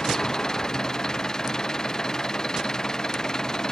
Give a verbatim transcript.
(no speech)